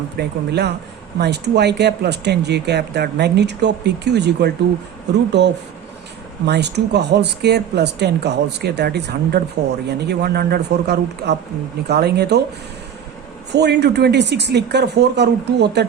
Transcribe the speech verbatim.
अपने को मिला minus two I cap plus ten J cap that magnitude of P Q is equal to root of minus two का whole square plus ten का whole square that is hundred four, यानी कि one hundred four का root आप निकालेंगे तो four into twenty six लिख कर फोर का रूट टू होता है